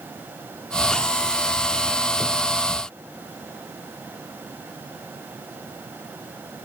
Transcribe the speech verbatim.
(no speech)